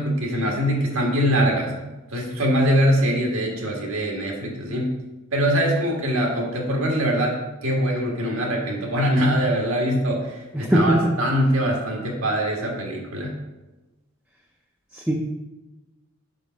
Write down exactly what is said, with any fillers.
que se me hacen de que están bien largas. Entonces soy más de ver series, de hecho, así de Netflix, así. Pero esa es como que la opté por ver, la verdad, qué bueno, porque no me arrepiento para nada de haberla visto. Está bastante, bastante padre esa película. Sí,